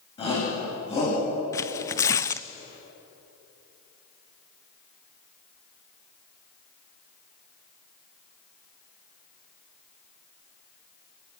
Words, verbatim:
(no speech)